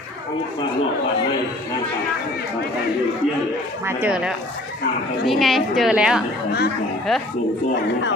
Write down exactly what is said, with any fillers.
มาเจอแล้วนี่ไงเจอแล้วเฮ้ย